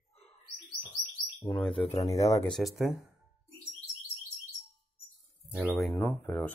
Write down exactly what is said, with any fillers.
Uno es de otra nidada, que es este. Ya lo veis, ¿no? Pero